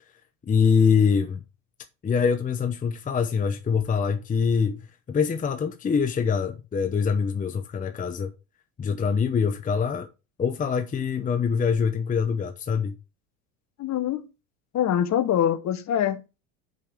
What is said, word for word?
E, e aí eu tô pensando, tipo, no que falar, assim, eu acho que eu vou falar que... Eu pensei em falar tanto que ia chegar, é, dois amigos meus vão ficar na casa de outro amigo e eu ficar lá, ou falar que meu amigo viajou e tem que cuidar do gato, sabe? Uhum. É, acho uma boa. Você é.